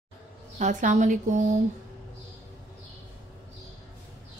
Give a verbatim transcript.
अस्सलाम वालेकुम।